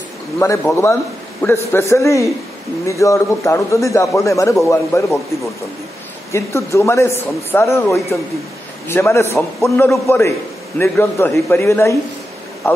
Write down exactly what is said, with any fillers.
माने भगवान गोटे स्पेशली निज आड़क टाणुंट जहाँफल एमाने भगवान पाखे भक्ति करछंती किंतु जो माने संसार रही से माने संपूर्ण रूप से निर्ग्रंथ हो पारे ना।